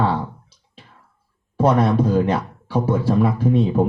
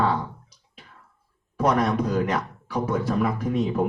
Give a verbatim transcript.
พ่อนายอำเภอเนี่ยเขาเปิดสำนักที่นี่ผม